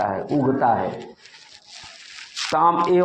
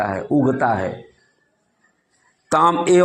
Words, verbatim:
है, उगता है। ताम ए